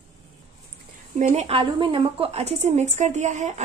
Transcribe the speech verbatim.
मैंने आलू में नमक को अच्छे से मिक्स कर दिया है।